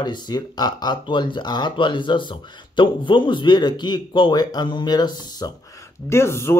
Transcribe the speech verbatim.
aparecer a, atualiza a atualização. Então, vamos ver aqui qual é a numeração. dezoito